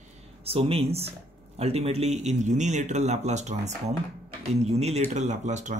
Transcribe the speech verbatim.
So means ultimately in unilateral Laplace transform, in unilateral Laplace transform